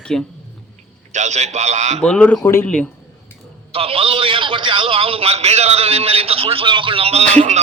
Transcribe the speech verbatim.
ಕೆಲಸ ಐತ್ ಬಾಲ ಬಲ್ಲೂರು ಕೊಡಿ ಇಲ್ಲಿ ಬಲ್ಲೂರು ಏನ್ ಕೊಡ್ತೀಯ ಅಲ್ಲ ಅವ್ನು ಬೇಜಾರಾದ್ರೆ ನಿಮ್ಮ ಮೇಲೆ ಇಂತ ಸುಳ್ಳು ಸುಳ್ಳು ಮಕ್ಕಳು ನಂಬಲ್ಲ